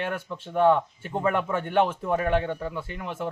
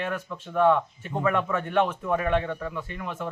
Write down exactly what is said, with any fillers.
K R S ಪಕ್ಷದ ಚಿಕ್ಕಬಳ್ಳಾಪುರ ಜಿಲ್ಲಾ ಉಸ್ತುವಾರಿಗಳಾಗಿರತಕ್ಕಂಥ ಶ್ರೀನಿವಾಸ್ ಅವರು